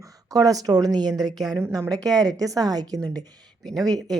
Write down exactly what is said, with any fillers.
Cholesterol നിയന്ത്രിക്കാനും നമ്മുടെ carrot സഹായിക്കുന്നുണ്ട്. പിന്നെ